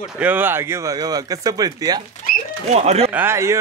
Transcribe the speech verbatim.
हे बघ हे बघ हे बघ कसं पळते.